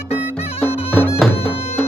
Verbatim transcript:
(no speech)